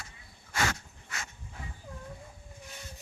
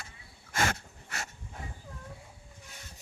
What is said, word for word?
(no speech)